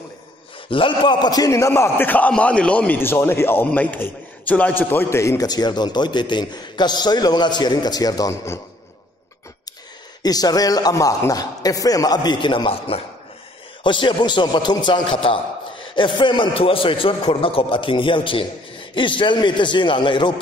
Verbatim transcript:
lalpa pathin in amak te kha ama ni lomi ti zona hi om mai thei chulai chu toite in ka chiar don toite te in ka soi lo nga chiarin ka chiar don Israel amak na Ephraim abikin amak na Hosea bungsom pathum chang khata Ephraim an thua soi chot khorna khop athing hial chin Israel mi te singa ngai ro